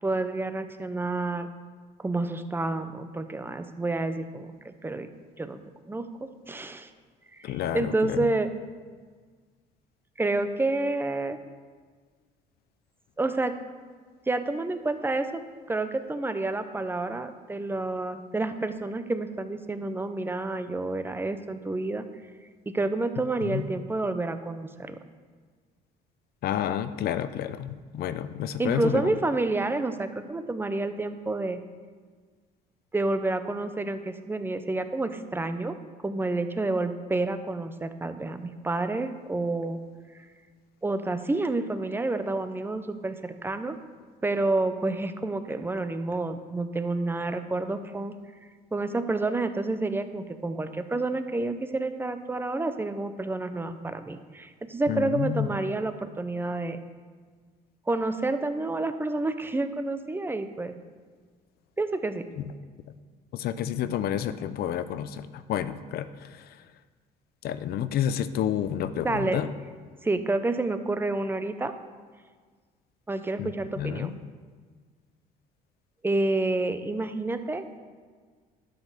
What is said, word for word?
podría reaccionar como asustada, ¿no? Porque más voy a decir como que, pero yo no te conozco. Claro, Entonces, claro. creo que, o sea, ya tomando en cuenta eso, creo que tomaría la palabra de, lo- de las personas que me están diciendo, no, mira, yo era esto en tu vida, y creo que me tomaría el tiempo de volver a conocerlo. Ah, claro, claro. Bueno, me sorprende tu Incluso a mis respuesta. familiares, o sea, creo que me tomaría el tiempo de, de volver a conocer, aunque eso sería sería como extraño, como el hecho de volver a conocer tal vez a mis padres o, o así a mis familiares, ¿verdad? O amigos súper cercanos, pero pues es como que, bueno, ni modo, no tengo nada de recuerdos con, con esas personas, entonces sería como que con cualquier persona que yo quisiera interactuar ahora, serían como personas nuevas para mí. Entonces creo que me Mm, tomaría la oportunidad de conocer de nuevo a las personas que yo conocía y pues pienso que sí. o sea, que sí te tomarías el tiempo de ver a conocerla. Bueno, claro. Dale, ¿no me quieres hacer tú una pregunta? Dale, sí, creo que se me ocurre uno ahorita, o quiero escuchar tu opinión. Ya. Eh, imagínate